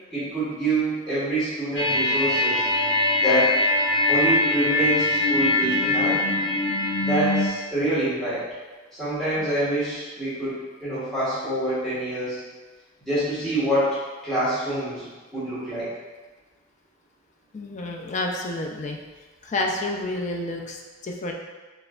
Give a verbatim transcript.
It could give every student resources that only privileged schools used to have. That's the real impact. Sometimes I wish we could, you know, fast forward ten years just to see what classrooms would look like. Mhm, absolutely. Classroom really looks different